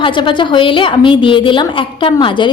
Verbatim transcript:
ভাজা ভাজা হয়ে এলে আমি দিয়ে দিলাম একটা মাঝারি